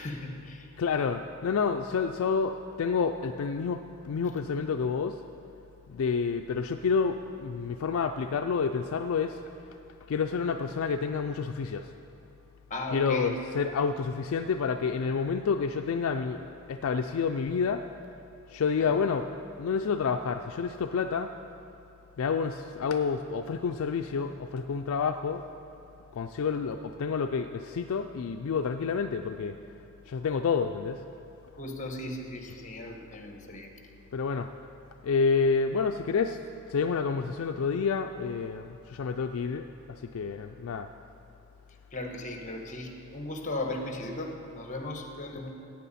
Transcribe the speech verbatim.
Claro, no, no, yo, yo tengo el mismo, mismo pensamiento que vos, de, pero yo quiero, mi forma de aplicarlo, de pensarlo es, quiero ser una persona que tenga muchos oficios. Ah, quiero okay. ser autosuficiente para que en el momento que yo tenga mi, establecido mi vida, yo diga, bueno, no necesito trabajar, si yo necesito plata, me hago, hago ofrezco un servicio, ofrezco un trabajo, consigo, obtengo lo que necesito y vivo tranquilamente, porque yo tengo todo, ¿entendés? Justo, sí, sí, sí, sí, sí, me gustaría. Pero bueno, eh, bueno, si querés, seguimos la conversación otro día, eh, yo ya me tengo que ir, así que nada. Claro que sí, claro que sí. Un gusto haber coincidido. Nos vemos.